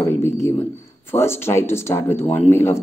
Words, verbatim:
will be given. First, try to start with one meal of